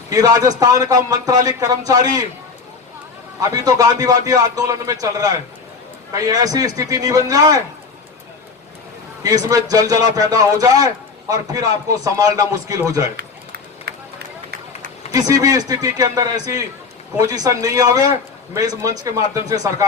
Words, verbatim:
कि राजस्थान का मंत्रालय कर्मचारी अभी तो गांधीवादी आंदोलन में चल रहा है, कहीं ऐसी स्थिति नहीं बन जाए कि इसमें जलजला पैदा हो जाए और फिर आपको संभालना मुश्किल हो जाए। किसी भी स्थिति के अंदर ऐसी पोजीशन नहीं आवे। मैं इस मंच के माध्यम से सरकार